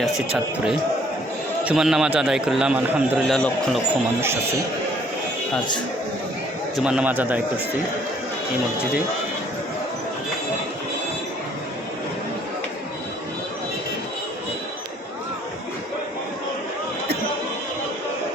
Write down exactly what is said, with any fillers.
আসছি চাঁদপুরে জুমার নামাজ আদায় করলাম। আলহামদুলিল্লাহ লক্ষ লক্ষ মানুষ আছে। আজ জুমার নামাজ আদায় করছি এই মসজিদে।